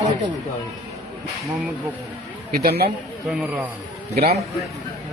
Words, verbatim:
মোহাম্মদ বকর। পিতার নাম? গ্রাম